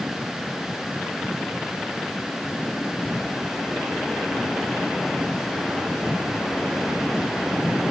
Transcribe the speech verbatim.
(no speech)